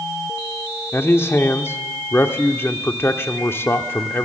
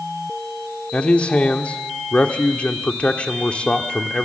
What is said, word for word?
At his hands, refuge and protection were sought from every